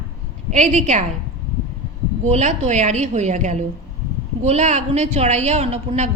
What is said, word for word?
এইদিকে আয়। গোলা তৈয়ারি হইয়া গেল। গোলা আগুনে চড়াইয়া অন্নপূর্ণা